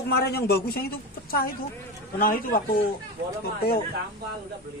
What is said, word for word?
Kemarin yang bagusnya itu pecah itu. Nah itu waktu Teo